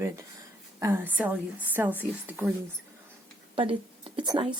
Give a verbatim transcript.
uh, Celsius degrees, but it it's nice.